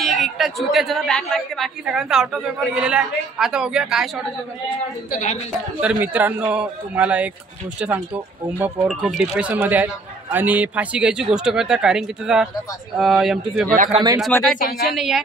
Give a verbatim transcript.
एकटा चुत्याचा बॅग लागते, बाकी सगळ्यांचा ऑटो पेपर गेलेला आहे. आता बघूया काय शॉर्टेज. तर मित्रांनो तुम्हाला एक गोष्ट सांगतो, ओंबा पवार खूप डिप्रेशन मध्ये आहेत आणि फाशी घ्यायची गोष्ट करता, कारण की त्याचा एम टी पेपर कमेंट्स मध्ये टेन्शन नाही आहे.